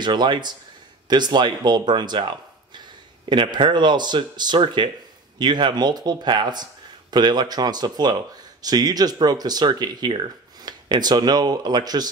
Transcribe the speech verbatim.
These are lights. This light bulb burns out. In a parallel circuit, you have multiple paths for the electrons to flow. So you just broke the circuit here. And so no electricity